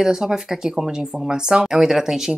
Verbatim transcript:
Só para ficar aqui como de informação, é um hidratante